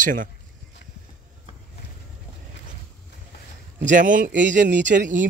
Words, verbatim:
না। যেমন এই যে নিচের ইট